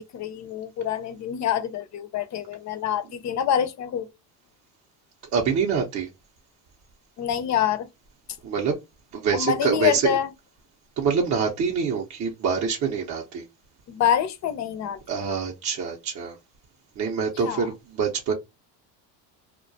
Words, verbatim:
दिख रही हूँ, पुराने दिन याद कर रही हूँ बैठे हुए। मैं नहाती थी ना बारिश में खूब। अभी नहीं नहाती? नहीं यार, मतलब वो वैसे मन ही क, नहीं वैसे करता है। तो मतलब नहाती ही नहीं हो कि बारिश में नहीं नहाती? बारिश में नहीं नहाती। अच्छा अच्छा। नहीं मैं तो फिर हाँ। बचपन